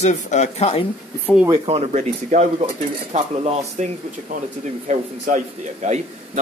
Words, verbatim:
of uh, cutting, before we're kind of ready to go, we've got to do a couple of last things which are kind of to do with health and safety, okay? Now,